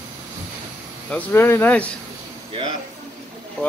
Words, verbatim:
That's very nice. Yeah. Wow.